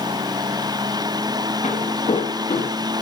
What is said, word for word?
(no speech)